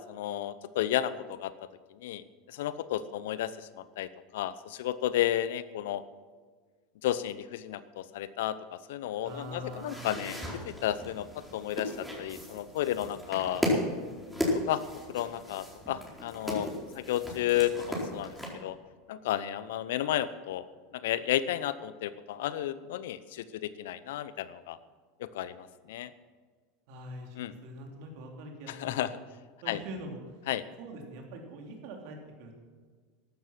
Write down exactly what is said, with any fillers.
その、ちょっと嫌なことがあった時に、そのことをちょっと思い出してしまったりとか、そう仕事でね、この、上司に理不尽なことをされたとか、そういうのを、ななぜかなんかね、気づいたらそういうのをパッと思い出しちゃったり、そのトイレの中とか、お風呂の中とか、あの、作業中とかもそうなんですけど、なんかね、あんま目の前のことを、なんかややりたいなと思ってることあるのに集中できないなみたいなのがよくありますね。はい、ちょっとそれうん。なんとなくわかる気がします。とはい。いうのも、はい。そうですね、やっぱりこう家から帰ってくる